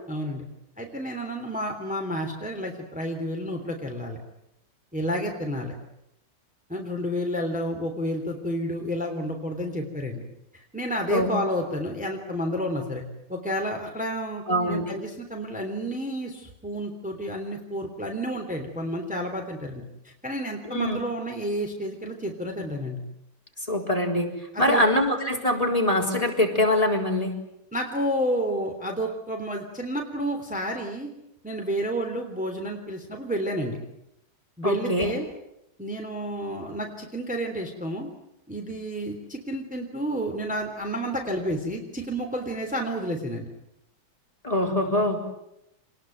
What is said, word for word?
అవునండి. అయితే నేనన్నాను మా మా మాస్టర్ ఇలా చెప్పారు. ఐదు వేలు నోట్లోకెళ్ళాలి. ఇలాగే తినాలి. ఆ! రెండు వేలు ఎళ్ళడం, ఒక వేలుతో తొయ్యడం ఇలా ఉండకూడదని చెప్పారండి. నేను అదే ఓహ్! ఫాలో అవుతాను. ఎంతమందిలో ఉన్నా సరే. ఒకేళ అక్కడ నేను అవును. పనిచేసిన కంపెనీలో అన్నీ స్పూన్ తోటి అన్ని ఫోర్క్‌లు అన్నీ ఉంటాయండి. కొంతమంది చాలా బా తింటారండి. కానీ నేను హ్మ్. ఎంతమందిలో ఉన్నా ఏ స్టేజ్‌కెళ్ళినా చేత్తోనే తింటానండి. సూపరండి. మరి అసలు అన్నం వదిలేసినప్పుడు మీ మాస్టర్ గారు తిట్టేవాళ్ళా మిమ్మల్ని? నాకు అదొక మ చిన్నప్పుడు ఒకసారి నేను వేరే వోళ్ళు భోజనానికి పిలిచినప్పుడు వెళ్ళానండి. ఓకే. వెళ్ళితే నేను నాకు చికెన్ కర్రీ అంటే ఇష్టం. ఇది చికెన్ తింటూ నేను అ అన్నమంతా కలిపేసి చికెన్ ముక్కలు తినేసి అన్నం వదిలేసానండి. ఓహోహో!